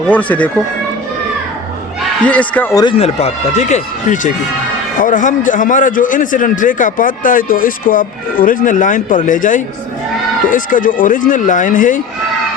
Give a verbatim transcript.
गौर से देखो, ये इसका ओरिजिनल पात था, ठीक है, पीछे की। और हम हमारा जो इंसिडेंट रे का पात था, तो इसको आप ओरिजिनल लाइन पर ले जाए, तो इसका जो ओरिजिनल लाइन है